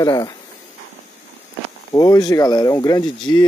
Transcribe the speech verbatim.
Hoje, galera, é um grande dia.